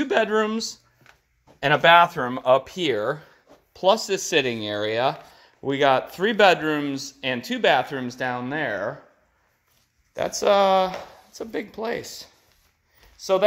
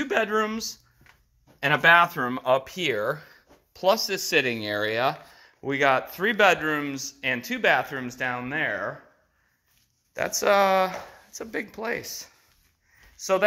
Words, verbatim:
two bedrooms and a bathroom up here, plus this sitting area. We got three bedrooms and two bathrooms down there. That's a, that's a big place. So that